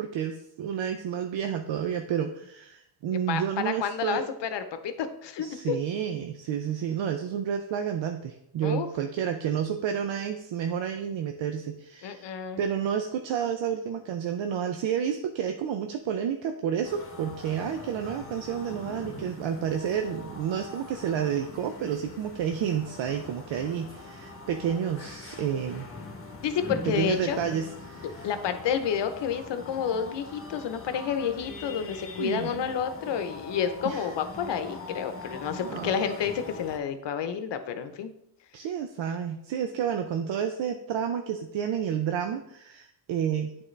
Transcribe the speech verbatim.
porque es una ex más vieja todavía, pero mm, Pa- yo no ¿Para cuándo la va a estoy... superar, papito? Sí, sí, sí, sí, no, eso es un red flag andante. Yo, Uf. cualquiera que no supere a una ex, mejor ahí ni meterse. Mm-mm. Pero no he escuchado esa última canción de Nodal. Sí he visto que hay como mucha polémica por eso, porque ay, que la nueva canción de Nodal y que al parecer no es como que se la dedicó, pero sí como que hay hints ahí, como que hay pequeños, eh, Sí, sí, porque de pequeños hecho, detalles. la parte del video que vi son como dos viejitos, una pareja de viejitos donde se cuidan uno al otro y, y es como va por ahí, creo, pero no sé por qué la gente dice que se la dedicó a Belinda, pero en fin. ¿Quién sabe? Sí, es que bueno, con todo ese trama que se tiene y el drama, eh,